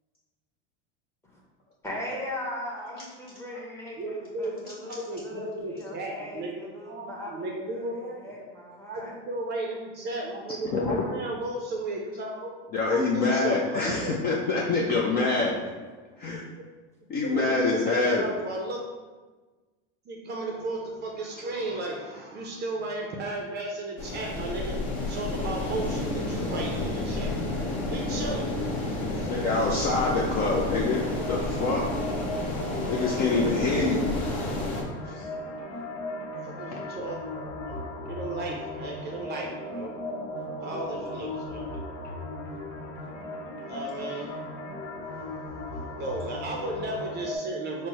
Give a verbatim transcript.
Hey y'all, I'm super naked, but still looking good. Still Chat, my gay, nigga. still popping Nigga, move good. around. Hey, my Stop heart. looking away in the chat, my nigga. Move around, go somewhere. You trying to move? Yo, Go he do mad. something. That nigga mad. He That nigga mad as moving hell. around, but look, keep coming across the fucking screen like you still writing paragraphs in the chat, my nigga. Talking about motion that you writing in the chat. Be chilling. Nigga outside the club, nigga. The fuck? Niggas can't even hear you. What the fuck is you talking about, bro? Get a life, man. Get a life, bro. Apologize, man. I mean, yo, man, I would never just sit in a room.